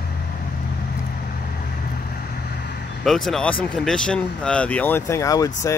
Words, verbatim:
Boat's in awesome condition. Uh, the only thing I would say